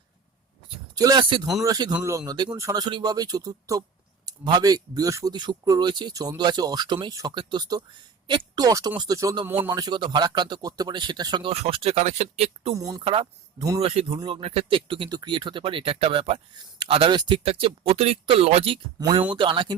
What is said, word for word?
চলে আসছে ধনুরাশি ধনুলগ্ন। দেখুন সরাসরি ভাবে চতুর্থ ভাবে বৃহস্পতি শুক্র রয়েছে, চন্দ্র আছে অষ্টমে সকেত্রস্থ, একটু অষ্টমস্থ চন্দ্র মন মানসিকতা ভারাক্রান্ত করতে পারে, সেটার সঙ্গে ষষ্ঠের কানেকশন, একটু মন খারাপ ধনুরাশি ধনুলগ্নের ক্ষেত্রে একটু কিন্তু ক্রিয়েট হতে পারে, এটা একটা ব্যাপার। আদারওয়াইজ ঠিক থাকছে। অতিরিক্ত লজিক মনের মধ্যে আনা কিন্তু